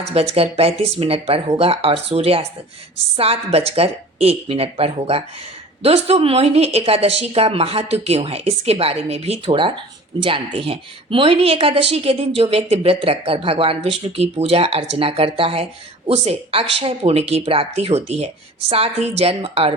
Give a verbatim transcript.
पाँच बजकर पैंतीस मिनट पर होगा और सूर्यास्त सात बजकर एक मिनट पर होगा। दोस्तों, मोहिनी एकादशी का महत्व क्यों है, इसके बारे में भी थोड़ा जानते हैं। मोहिनी एकादशी के दिन जो व्यक्ति व्रत रखकर भगवान विष्णु की पूजा अर्चना करता है उसे अक्षय पुण्य की प्राप्ति होती है। साथ ही जन्म और